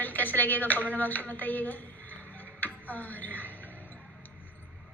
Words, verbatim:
कैसे लगेगा comment box में बताइएगा। और